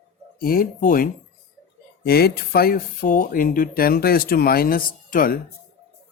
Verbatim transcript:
eight point eight five four into ten raised to minus twelve